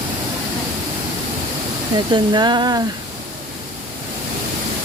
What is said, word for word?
Ito na.